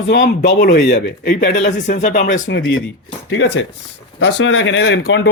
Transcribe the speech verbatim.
সমান ডবল হয়ে যাবে। এই প্যাডেল অ্যাসিস্ট সেন্সারটা আমরা এর সঙ্গে দিয়ে দিই, ঠিক আছে। তার সঙ্গে দেখেন এই দেখেন কন্ট্রোল